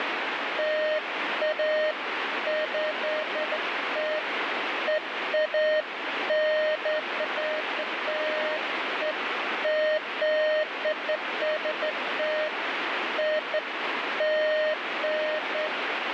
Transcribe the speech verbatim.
(no speech)